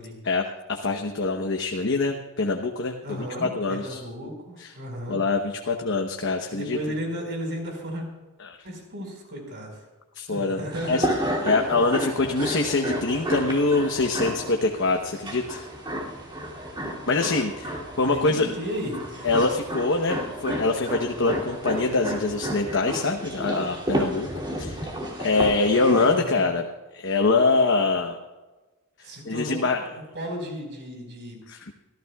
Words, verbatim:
É, a faixa do litoral nordestino ali, né? Pernambuco, né? Foi vinte e Aham, quatro anos. Vou Aham. lá vinte e quatro anos, cara, você E depois acredita? ele ainda- eles ainda foram expulsos, coitados. Fora. Essa, é, a Holanda ficou de mil seiscentos e trinta a mil seiscentos e cinquenta e quatro, você acredita? Mas assim, foi uma coisa. Acredito, e aí? Ela ficou, né? Foi, ela foi invadida pela Companhia das Índias Ocidentais, sabe? A, a Pernambuco. É, e a Holanda, cara, ela. Se Eles tornou desembar... um polo de, de, de